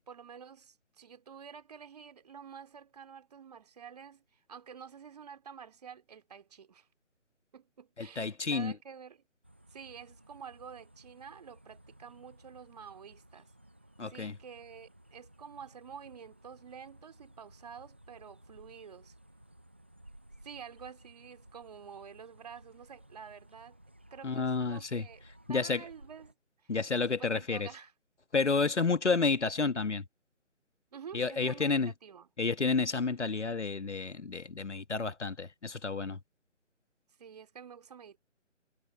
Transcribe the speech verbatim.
Por lo menos, si yo tuviera que elegir lo más cercano a artes marciales, aunque no sé si es un arte marcial, el tai chi. El tai Nada chi. que ver. Sí, eso es como algo de China, lo practican mucho los maoístas. Ok. Sí, que es como hacer movimientos lentos y pausados, pero fluidos. Sí, algo así, es como mover los brazos, no sé, la verdad, creo que es Ah, lo sí. que Ya sé, tal vez ya sé a lo que te fue mi droga. refieres. Pero eso es mucho de meditación también. Ujú, Ellos, es ellos muy tienen, meditativo. ellos tienen esa mentalidad de, de, de, de meditar bastante. Eso está bueno. Sí, es que a mí me gusta meditar.